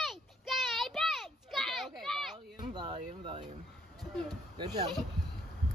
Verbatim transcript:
Okay, okay, volume, volume, volume. Good job.